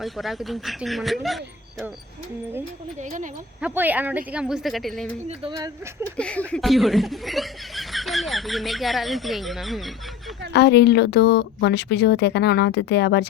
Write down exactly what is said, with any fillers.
ওই করাও কদিন শুটিং মনে তো কোনো জায়গা নাই বল হাপই আনোডে থেকে বুঝতে কাটিলে আমি কিন্তু দমে কি হরে चलिए अभी मैं ग्यारह दिन तीन ना हूं और इन लोग तो गणेश पूजा होते है ना उना होते थे आबार